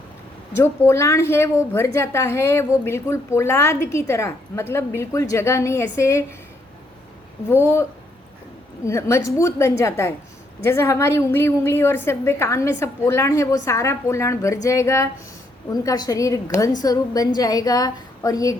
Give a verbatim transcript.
जो पोलाण है वो भर जाता है, वो बिल्कुल पोलाद की तरह, मतलब बिल्कुल जगह नहीं, ऐसे वो मजबूत बन जाता है। जैसे हमारी उंगली उंगली और सब में कान में सब पोलाण है, वो सारा पोलाण भर जाएगा, उनका शरीर घन स्वरूप बन जाएगा और ये